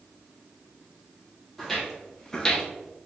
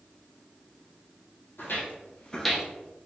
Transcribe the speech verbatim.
(no speech)